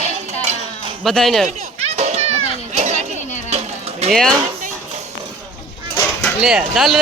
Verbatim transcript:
બધાને બધાને લે ચાલ